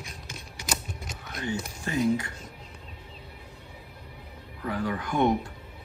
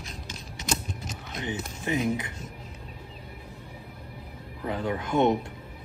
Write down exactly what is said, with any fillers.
I think, rather hope,